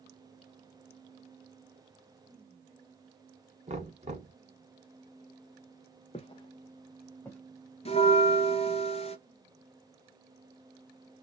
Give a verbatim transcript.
(no speech)